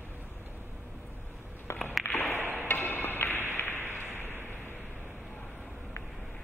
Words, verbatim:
(no speech)